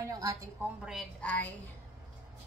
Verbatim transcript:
Yung ating cornbread ay